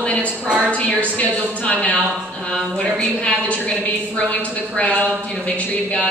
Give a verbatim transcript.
minutes prior to your scheduled timeout. Um, whatever you have that you're going to be throwing to the crowd, you know, make sure you've got